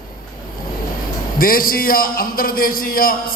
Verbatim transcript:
ദേശീയ അന്തർദേശീയ